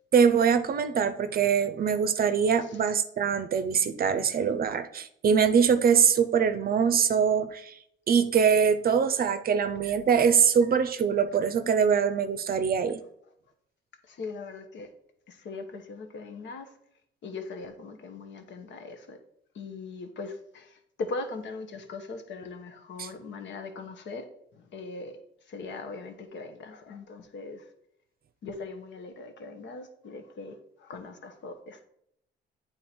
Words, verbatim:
Te voy a comentar porque me gustaría bastante visitar ese lugar y me han dicho que es súper hermoso y que todo, o sea, que el ambiente es súper chulo, por eso que de verdad me gustaría ir. Sí, la verdad que sería precioso que vengas y yo estaría como que muy atenta a eso. Y pues te puedo contar muchas cosas, pero la mejor manera de conocer eh, sería obviamente que vengas. Entonces yo estaría muy alegre de que vengas y de que conozcas todo eso.